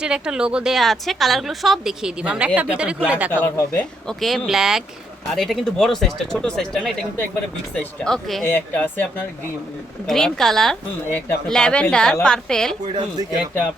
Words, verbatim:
প্রোডাক্টের একটা লোগো দেয়া আছে, কালারগুলো সব দেখিয়ে দিব আমরা, একটা ভিতরে খুলে দেখাবো। ওকে, ব্ল্যাক, আর এটা কিন্তু বড় সাইজটা, ছোট সাইজটা না, এটা কিন্তু একবারে বিগ সাইজটা। ওকে, এই একটা আছে আপনার গ্রিন গ্রিন কালার, হুম এই একটা আপনার ল্যাভেন্ডার পার্পল, একটা